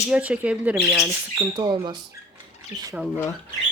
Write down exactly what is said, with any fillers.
video çekebilirim yani, sıkıntı olmaz. İnşallah.